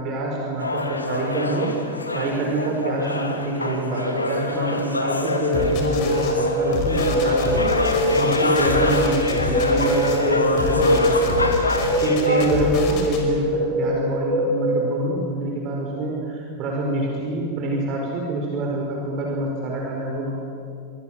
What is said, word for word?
प्याज़, टमाटर का फ्राई कर लो। फ्राई करने के बाद प्याज़, टमाटर निकाल लो बाहर। प्याज़, टमाटर निकाल के फिर लहसुन को थोड़ा पका लो, उसमें डाल दो। मिर्ची वगैरह जो भी जैसे मसाला का टेस्ट आता है वो डाल दो। फिर तेल गरम करो, तेल में पहले प्याज़ बॉयल मतलब भून लो। भूनने के बाद उसमें थोड़ा-सा मिर्ची अपने हिसाब से, फिर उसके बाद हल्का-फुल्का जो मसाला डालना है वो